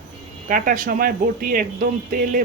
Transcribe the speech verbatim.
কাটার সময় বটি একদম তেলে